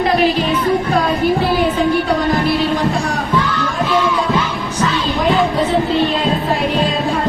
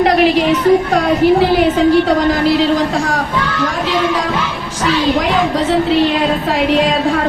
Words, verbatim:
ತಂಡಗಳಿಗೆ ಸೂಕ್ತ ಹಿನ್ನೆಲೆ ಸಂಗೀತವನ್ನು ನೀಡಿರುವಂತಹ ವಾದ್ಯವೃಂದ ಶ್ರೀ ವೈ ಎಸ್ ಭಜಂತ್ರಿ ಧಾರವಾಡ.